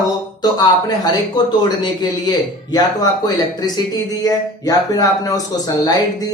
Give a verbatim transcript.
हो तो आपने हर एक को तोड़ने के लिए या तो आपको इलेक्ट्रिसिटी दी है या फिर आपने उसको सनलाइट दी